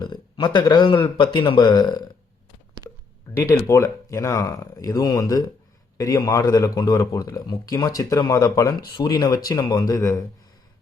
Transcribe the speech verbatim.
மற்ற கிரகங்கள் பற்றி நம்ம டீட்டெயில் போகல, ஏன்னா எதுவும் வந்து பெரிய மாறுதலை கொண்டு வர போகிறதில்ல. முக்கியமாக சித்திரை மாத பலன் சூரியனை வச்சு நம்ம வந்து இதை